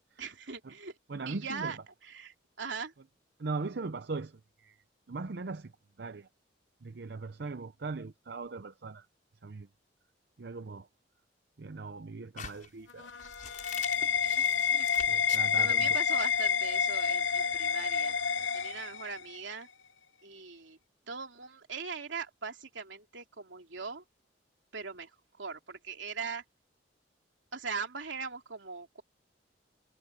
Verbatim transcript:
Bueno, a mí Y sí me ya, pasó. ajá, No, a mí se me pasó eso. De que, más que nada secundaria. De que la persona que me gustaba le gustaba a otra persona, mis amigos. Y era como, mira, no, mi vida está maldita. Que cada no, a mí me tanto. pasó bastante eso en, en primaria. Tenía una mejor amiga y todo el mundo, ella era básicamente como yo, pero mejor, porque era, o sea, ambas éramos como